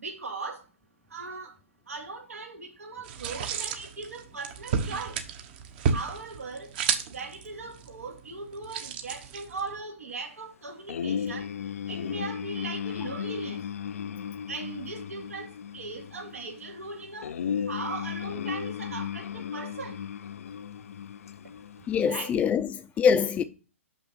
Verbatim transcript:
because uh, alone time become a growth when it is a personal choice. However, when it is a force due to a rejection or a lack of communication, it may feel like a loneliness. Like this difference plays a major role in a, how alone time is affect a person, Yes, right? yes, yes.